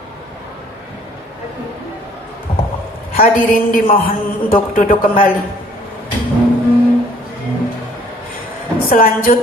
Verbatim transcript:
Hadirin dimohon untuk duduk kembali. Selanjutnya